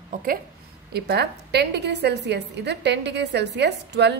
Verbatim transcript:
okay இப்போ ten degree Celsius இது ten degree Celsius twelve